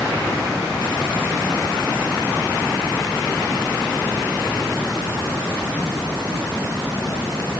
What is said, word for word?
(no speech)